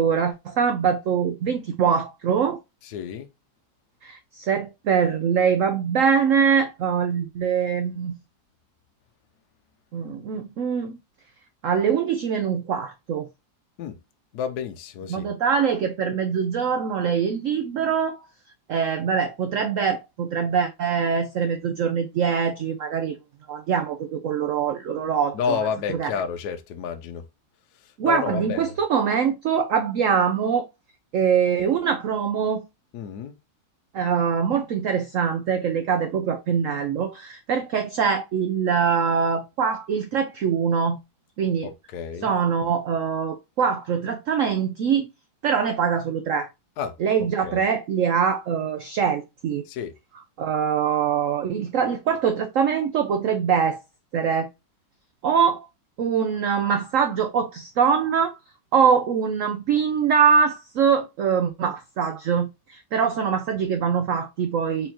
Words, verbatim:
Allora, sabato ventiquattro, Sì. se per lei va bene, alle, mm, mm, mm, alle undici meno un quarto, Mm, va benissimo, in sì. modo tale che per mezzogiorno lei è libero. Eh, vabbè, potrebbe, potrebbe essere mezzogiorno e dieci, magari non andiamo proprio con l'oro- l'orologio, No, nel vabbè, senso è che chiaro, certo, immagino. No, no, va guardi, in bene. questo momento abbiamo eh, una promo Mm, eh, molto interessante che le cade proprio a pennello perché c'è il, eh, qua- il tre più uno, quindi ok. sono quattro trattamenti, però ne paga solo tre. Ah, Lei ok. già tre li ha eh, scelti. Sì. Uh, il, tra- il quarto trattamento potrebbe essere o un massaggio hot stone o un Pindas eh, massage, però sono massaggi che vanno fatti poi